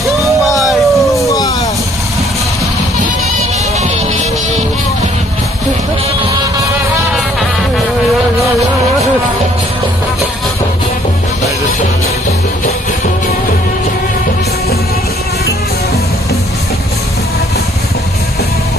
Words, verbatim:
Tumai, tumai.